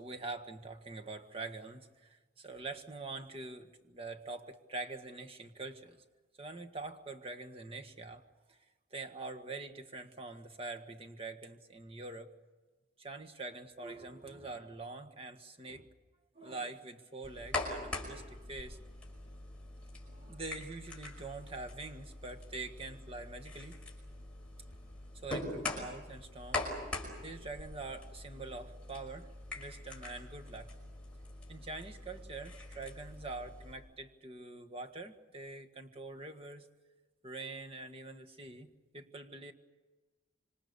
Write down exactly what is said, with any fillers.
We have been talking about dragons, so let's move on to the topic dragons in Asian cultures. So, when we talk about dragons in Asia, they are very different from the fire breathing dragons in Europe. Chinese dragons, for example, are long and snake like with four legs and a majestic face. They usually don't have wings, but they can fly magically, soaring through clouds and storms. These dragons are a symbol of power, wisdom, and good luck. In Chinese culture, dragons are connected to water. They control rivers, rain, and even the sea. People believe